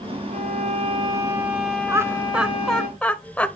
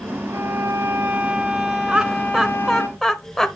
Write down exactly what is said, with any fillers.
(no speech)